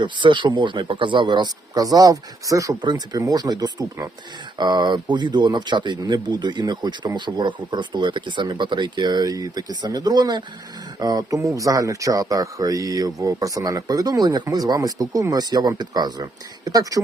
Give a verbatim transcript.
Все, що можна, і показав, і розказав, все, що, в принципі, можна і доступно. По відео навчати не буду і не хочу, тому що ворог використовує такі самі батарейки і такі самі дрони. Тому в загальних чатах і в персональних повідомленнях ми з вами спілкуємося, я вам підказую. І так, в чому